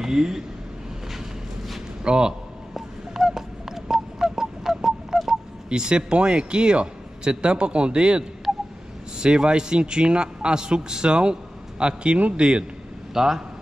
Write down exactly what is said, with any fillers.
이... Ó. E você põe aqui, ó. Você tampa com o dedo. Você vai sentindo a sucção aqui no dedo, tá?